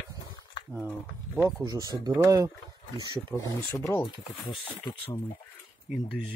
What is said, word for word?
Бак уже собираю. Еще, правда, не собрал. Это как раз тот самый индезит.